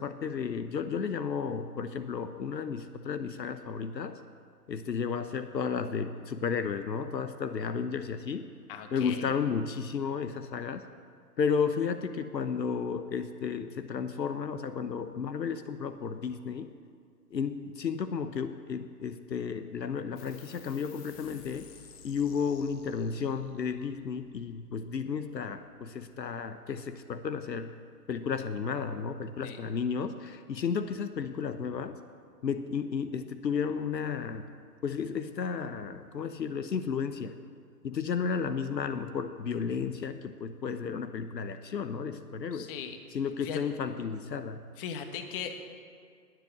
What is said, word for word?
parte de, yo, yo le llamo, por ejemplo, una de mis, otra de mis sagas favoritas, este llegó a ser todas las de superhéroes, ¿no? Todas estas de Avengers y así. Okay. Me gustaron muchísimo esas sagas. Pero fíjate que cuando este, se transforma, o sea, cuando Marvel es comprado por Disney, en, siento como que este, la, la franquicia cambió completamente y hubo una intervención de Disney y pues Disney está, pues está, que es experto en hacer películas animadas, ¿no? Películas para niños, y siento que esas películas nuevas me, y, y, este, tuvieron una, pues esta, ¿cómo decirlo? Esa influencia. Y entonces ya no era la misma, a lo mejor, violencia que pues, puedes ver en una película de acción, ¿no? De superhéroes. Sí. Sino que fíjate, está infantilizada. Fíjate que